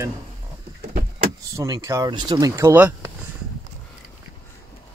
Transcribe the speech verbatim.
Stunning car and a stunning colour.